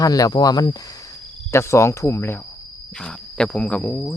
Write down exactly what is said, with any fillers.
ท่านแล้วเพราะว่ามันจะสองทุ่มแล้วครับแต่ผมกับโอ้